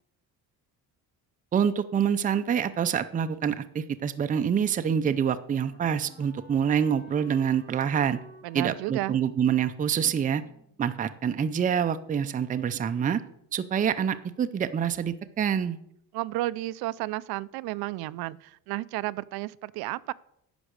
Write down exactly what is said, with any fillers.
Untuk momen santai atau saat melakukan aktivitas bareng ini sering jadi waktu yang pas untuk mulai ngobrol dengan perlahan. Benar Tidak perlu juga. tunggu momen yang khusus sih ya. Manfaatkan aja waktu yang santai bersama supaya anak itu tidak merasa ditekan. Ngobrol di suasana santai memang nyaman. Nah, cara bertanya seperti apa?